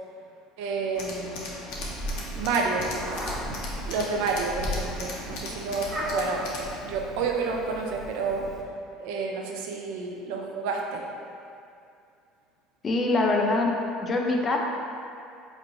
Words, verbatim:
eh, varios, los de varios, por ejemplo. No sé si vos, bueno, yo obvio que los conoces, pero eh, no sé si los jugaste. Sí, la verdad, yo en mi casa